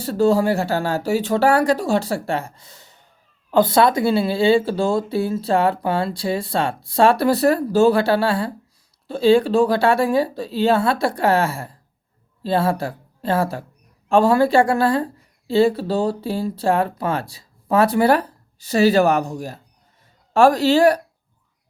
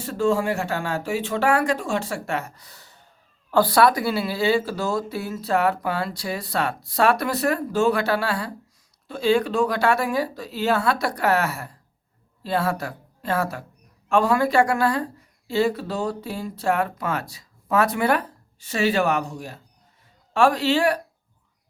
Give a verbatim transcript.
से दो हमें घटाना है, तो ये छोटा अंक है तो घट सकता है। अब सात गिनेंगे, एक दो तीन चार पाँच छः सात, सात में से दो घटाना है तो एक दो घटा देंगे तो यहाँ तक आया है, यहाँ तक यहाँ तक। अब हमें क्या करना है, एक दो तीन चार पाँच, पाँच मेरा सही जवाब हो गया। अब ये